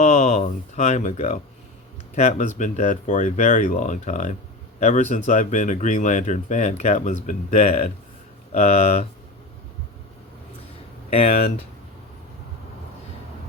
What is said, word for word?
long time ago. Katma's been dead for a very long time. Ever since I've been a Green Lantern fan, Katma's been dead. Uh, and